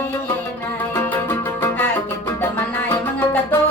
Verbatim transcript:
(no speech)